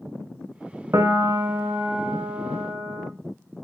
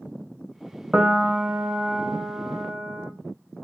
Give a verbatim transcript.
(no speech)